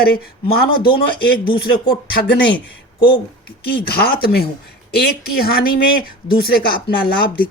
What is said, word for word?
मानो दोनों एक दूसरे को ठगने को की घात में हो, एक की हानि में दूसरे का अपना लाभ